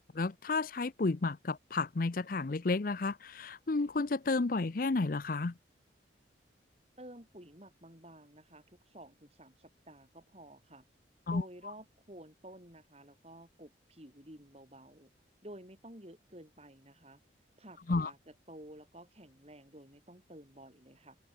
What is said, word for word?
แล้วถ้าใช้ปุ๋ยหมักกับผักในกระถางเล็กๆล่ะคะอืมควรจะเติมบ่อยแค่ไหนเหรอคะเติมปุ๋ยหมักบางๆนะคะทุกสองถึงสามสามสัปดาห์ก็พอค่ะอ๋อโดยรอบโคนต้นนะคะแล้วก็กลบผิวดินเบาๆโดยไม่ต้องเยอะเกินไปนะคะผักอะค่ะอะฮะจะโตแล้วก็แข็งแรงโดยไม่ต้องเติมบ่อยเลยค่ะ